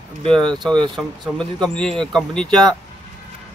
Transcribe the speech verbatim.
संबंधित कंपनी कंपनीच्या